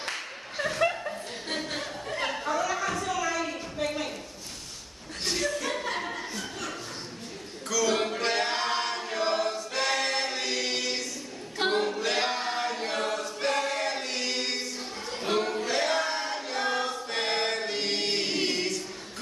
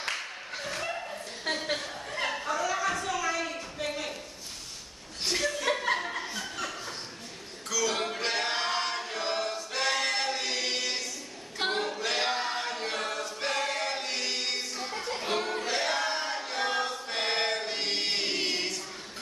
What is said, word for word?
Kalau una canción ahí, ven, ven. Cumpleaños feliz, cumpleaños feliz, cumpleaños.